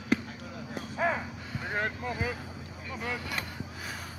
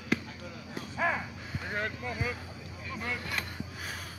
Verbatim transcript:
Good. Come on, move. Come on, move.